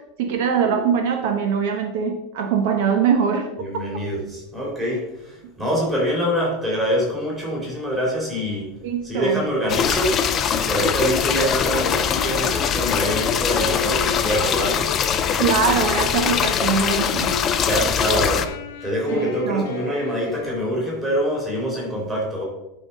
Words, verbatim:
Si quieres hacerlo acompañado, también obviamente acompañado es mejor. Bienvenidos. Ok. No, súper bien, Laura. Te agradezco mucho, muchísimas gracias. Y sí, Listo. déjame organizo. Por ahí te dice que anda Claro, gracias por responderme. Ya está, Laura. Te dejo porque tengo que Listo. responder una llamadita que me urge, pero seguimos en contacto.